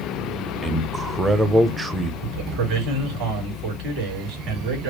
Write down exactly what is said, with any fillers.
incredible treat. The provisions on for two days and rigged